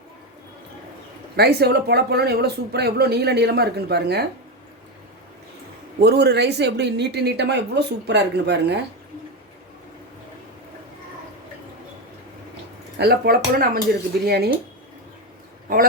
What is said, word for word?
Rice எவ்வளோ பொல பொலன்னு எவ்வளோ சூப்பராக எவ்வளோ நீள நீளமாக இருக்குன்னு பாருங்கள். ஒரு ஒரு ரைஸும் எப்படி நீட்டு நீட்டமாக எவ்வளோ சூப்பராக இருக்குன்னு பாருங்கள். நல்லா பொல பொலன்னு அமைஞ்சிருக்கு பிரியாணி.